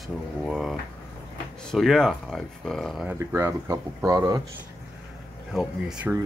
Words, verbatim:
So, uh, so yeah, I've uh, I had to grab a couple products, help me through